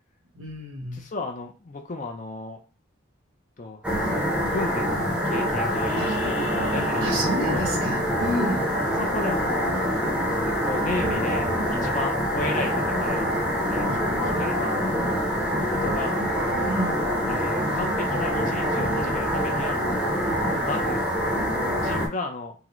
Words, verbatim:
うーん。実はあの、僕もあの、と、訓練経験がありまして、やったりあ、します。そうなんですか。うん。そこでも、結構テレビで一番お偉い方からね、聞かれたことが、うん。えー完璧な一日を始めるためには、まず、自分があの、